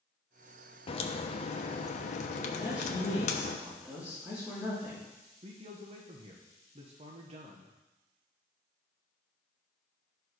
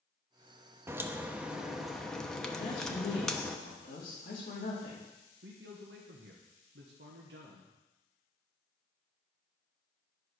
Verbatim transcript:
That's neat. No, s- I swear nothing. Three fields away from here lives Farmer John.